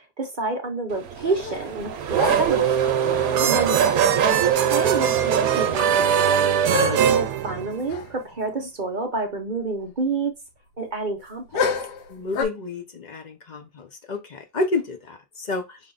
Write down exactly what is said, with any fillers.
Decide on the location and spending, and then finally, prepare the soil by removing weeds and adding compost. Removing weeds and adding compost. Okay, I can do that. So